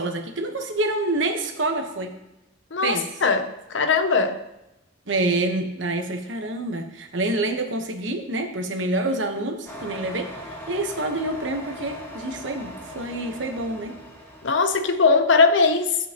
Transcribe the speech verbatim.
aqui que não conseguiram nem escola, foi. Nossa, pensa. Caramba! É, aí eu falei, caramba. Além, além de eu conseguir, né, por ser melhor, os alunos também levei. E a escola ganhou o prêmio porque a gente foi, foi, foi bom, né? Nossa, que bom, parabéns!